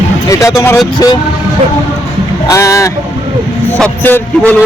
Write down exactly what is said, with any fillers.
এটা তোমার হচ্ছে সবচেয়ে কি বলবো